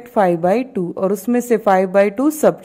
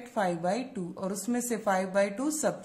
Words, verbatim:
five by two और उसमें से फाइव बाई टू सब